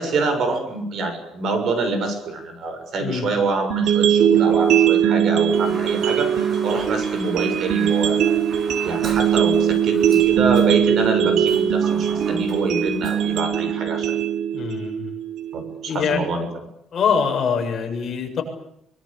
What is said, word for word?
بس أنا باروح م يعني برضه أنا اللي ماسكه، يعني أنا سايبه شوية إمم. وهو عمّال شوية شغل أو عامل شوية حاجة أو هاعمل أي حاجة، وأروح ماسك الموبايل تاني و يعني حتى لو سكِّت كده بقيت إن أنا اللي بامسكه بنفسي مش مستنيه هو يرن أو يبعت أي حاجة عشان إمم، إمم. مش حاسس يع الموضوع مُتعب. آه، آه، يعني طَب